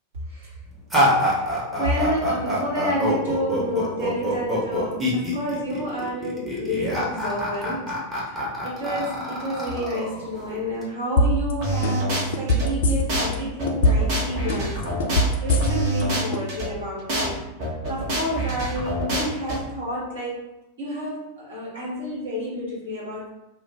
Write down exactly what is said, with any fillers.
Ah, ah, ah, ah, ah, Well, ah, um, ah, ah, oh, maganda oh, oh, to oh, tell oh, you oh, that oh, oh, um, e- e- because e- you e- are e- new to e- e- ah, this ah, ah, ah, often. ah, ah, ah, ah, It was it was really nice to know, and uh, how you have exactly guessed everything nicely once. So it was really worthy about you. Of course, I wouldn't have thought like you have uh, answered it very beautifully about